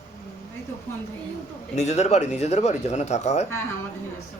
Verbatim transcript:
নিজেদের বাড়ি নিজেদের বাড়ি যেখানে থাকা হয়? হ্যাঁ আমাদের নিজস্ব